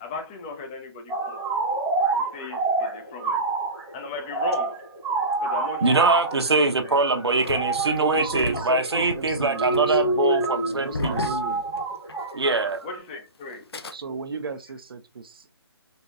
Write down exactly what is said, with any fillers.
I've actually not heard anybody come to say it's a problem. And I might be wrong. You don't have to say it's a problem, but you can insinuate it by saying things like another bowl from set piece. Yeah. What do you think? So when you guys say set piece,